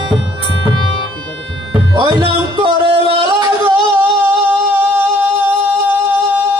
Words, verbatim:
ওই নাম করে